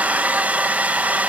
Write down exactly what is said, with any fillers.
(no speech)